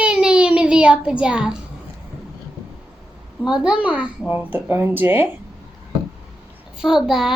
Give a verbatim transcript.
Deneyimizi yapacağız. Oldu mu? Oldu. Önce soda.